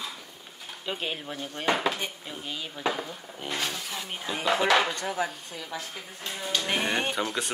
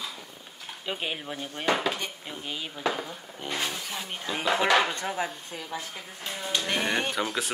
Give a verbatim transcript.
여기 일 번이고요. 네. 여기 이 번이고. 네. 감사합니다. 네, 골고루 들어가 주세요. 맛있게 드세요. 네. 네. 잘 먹겠습니다.